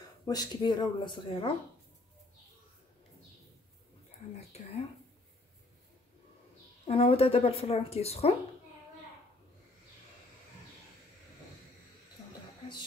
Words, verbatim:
واش كبيره ولا صغيره بحال هكايا. انا وضع دابا الفران كيسخن.